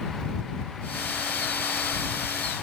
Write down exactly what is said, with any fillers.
(no speech)